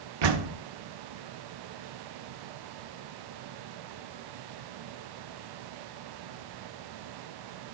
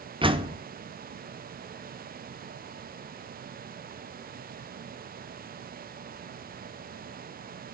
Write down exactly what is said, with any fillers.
(no speech)